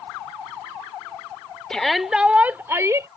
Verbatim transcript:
ten dollars? Are you